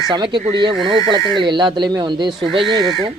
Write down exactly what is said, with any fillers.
சமைக்கக்கூடிய உணவு பழக்கங்கள் எல்லாத்துலேயுமே வந்து சுவையும் இருக்கும்,